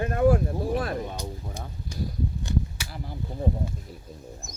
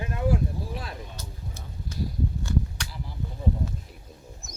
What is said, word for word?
આવો ને તો વારે આમ આમ ખમો ખમો